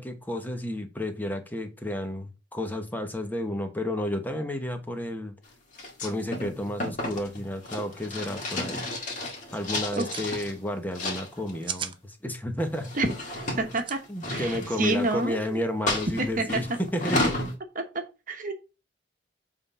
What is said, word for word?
qué cosas y prefiera que crean cosas falsas de uno, pero no, yo también me iría por el, por mi secreto más oscuro, al final, claro que será por ahí. Alguna vez que guardé alguna comida o algo así. Que me comí Sí, la comida ¿no? de mi hermano sin decir.